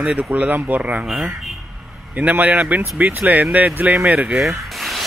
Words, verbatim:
வந்து இதுக்குள்ள தான் போடுறாங்க. இந்த மாதிரியான பின்ஸ் பீச்சில் எந்த எட்ஜ்லேயுமே இருக்குது.